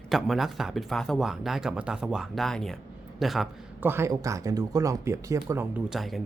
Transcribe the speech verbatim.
กลับมารักษาเป็นฟ้าสว่างได้กลับมาตาสว่างได้เนี่ยนะครับก็ให้โอกาสกันดูก็ลองเปรียบเทียบก็ลองดูใจกัน